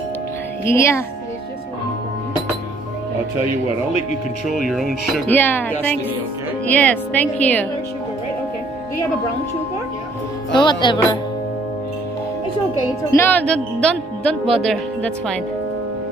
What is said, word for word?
Yeah. I'll tell you what, I'll let you control your own sugar. Yeah, destiny, thanks. Okay? Yes, thank you. Sugar, right? Okay. Do you have a brown sugar? Yeah. So whatever. It's okay, it's okay. No, don't don't don't bother. That's fine.